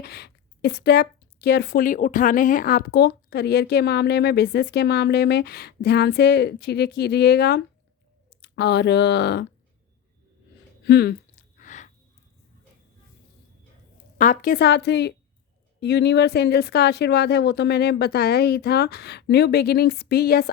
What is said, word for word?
Step carefully उठाने हैं आपको। करियर के मामले में, बिज़नेस के मामले में ध्यान से चीज़ें कीजिएगा। और हम्म आपके साथ यूनिवर्स एंजल्स का आशीर्वाद है, वो तो मैंने बताया ही था। न्यू बिगिनिंग्स भी यस